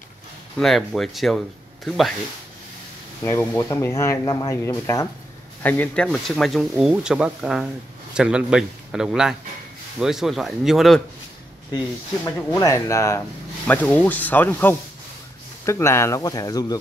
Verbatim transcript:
Hôm nay buổi chiều thứ bảy ngày mùng một tháng mười hai năm hai nghìn không trăm mười tám, Thanh Nguyên test một chiếc máy rung ú cho bác uh, Trần Văn Bình ở Đồng Nai với số điện thoại nhiều hóa đơn. Thì chiếc máy rung ú này là máy rung ú sáu chấm không, tức là nó có thể dùng được